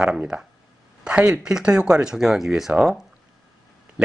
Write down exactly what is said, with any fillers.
바랍니다. 타일 필터 효과를 적용하기 위해서